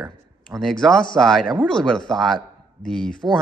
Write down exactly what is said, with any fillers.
On the exhaust side, I really would have thought the four